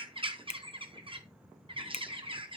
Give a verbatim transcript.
(no speech)